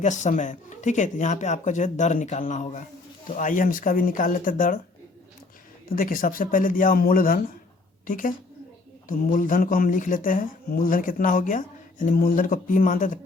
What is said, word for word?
समय, ठीक है। तो यहाँ पे आपका जो है दर निकालना होगा। तो आइए हम इसका भी निकाल लेते हैं दर। तो देखिए सबसे पहले दिया हुआ मूलधन, ठीक है। तो मूलधन को हम लिख लेते हैं। मूलधन कितना हो गया, यानी मूलधन को पी मानते हैं तो